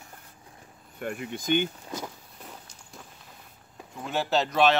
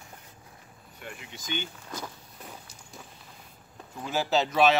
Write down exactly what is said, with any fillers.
So as you can see, so we let that dry